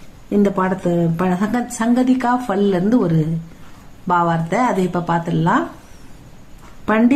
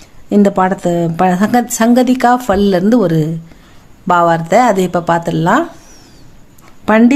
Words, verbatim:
இந்த பாடத்தை சங்க சங்கதிகா ஃபல்ல இருந்து ஒரு பாவார்த்தை அதை இப்ப பார்த்துடலாம். பண்டி